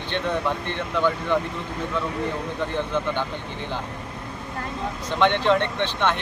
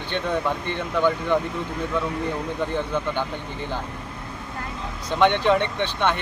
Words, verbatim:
भारतीय जनता पार्टीचा अधिकृत उमेदवार म्हणून उमेदवारी अर्ज आता दाखल केलेला आहे. समाजाचे अनेक प्रश्न आहेत.